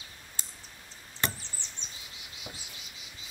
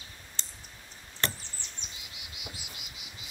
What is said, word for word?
(no speech)